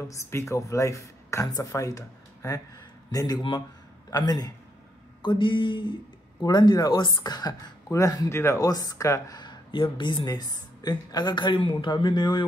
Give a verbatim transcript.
speaker of life, cancer fighter. Eh? Then the kuma amene kodi kulandira Oscar kulandira Oscar your business. Eh? Akakali muntu amene